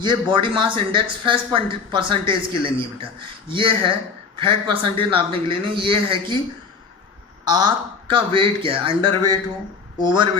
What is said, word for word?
ये body mass index fat percentage के लिए नहीं है बेटा, ये है फैट परसेंटेज नापने के लिए नहीं, ये है कि आपका वेट क्या है, अंडर वेट हो, ओवर वेट